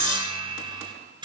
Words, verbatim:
(no speech)